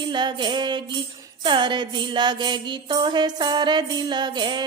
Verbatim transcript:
लगेगी, सर्दी लगेगी तो है सर्दी लगेगी।